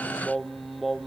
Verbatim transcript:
Bom, bom.